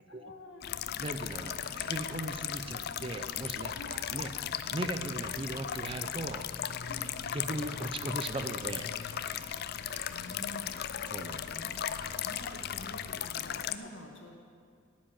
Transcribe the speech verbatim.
なんていうの、作り込みすぎちゃって、もしね、ネガティブなフィードバックがあると、逆に落ち込んでしまうので、そうなんです。